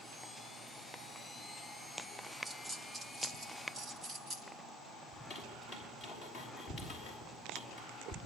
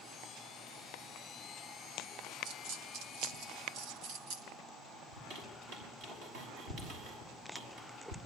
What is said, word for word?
(no speech)